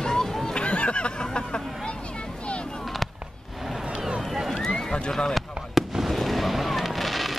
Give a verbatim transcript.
Aggiornamento.